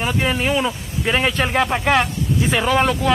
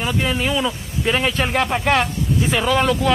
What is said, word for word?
No tienen ni uno, vienen a echar gas para acá y se roban los cuartos.